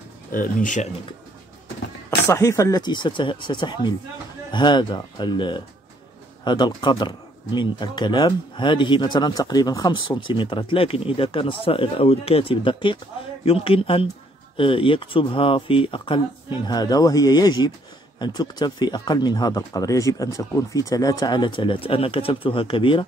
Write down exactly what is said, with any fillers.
من شأنك. الصحيفة التي ستحمل هذا هذا القدر من الكلام هذه مثلا تقريبا خمس سنتيمترات، لكن إذا كان الصائغ أو الكاتب دقيق يمكن أن يكتبها في أقل من هذا، وهي يجب أن تكتب في أقل من هذا القدر، يجب أن تكون في ثلاثة على ثلاثة. أنا كتبتها كبيرة